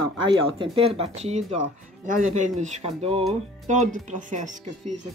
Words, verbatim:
Aí, ó, o tempero batido, ó. Já levei no liquidificador. Todo o processo que eu fiz aqui.